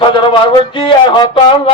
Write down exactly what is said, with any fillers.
Padre Barroquilla, Jotón,